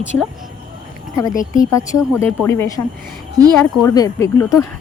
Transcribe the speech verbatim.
ছিল। তবে দেখতেই পাচ্ছ ওদের পরিবেশন, কি আর করবে, এগুলো তো